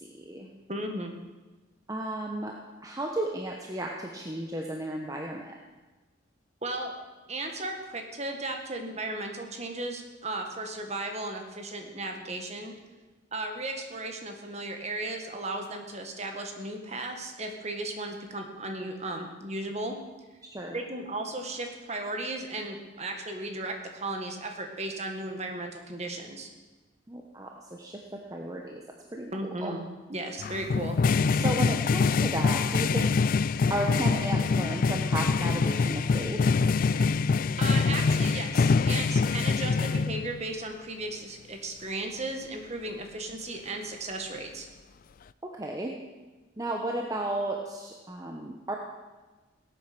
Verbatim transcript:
see. Um, how do ants react to changes in their environment? Well, ants are quick to adapt to environmental changes uh, for survival and efficient navigation. Uh, re-exploration of familiar areas allows them to establish new paths if previous ones become unusable. Um, usable. They Sure. can also shift priorities and actually redirect the colony's effort based on new environmental conditions. Oh, wow. So shift the priorities. That's pretty cool. hmm Yes, very cool. So when it comes to that, do you think our can ants learn from past navigation mistakes? Uh, actually, yes. Ants can adjust their behavior based on previous ex- experiences, improving efficiency and success rates. Okay. Now, what about um, are